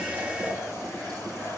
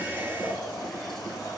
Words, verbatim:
(no speech)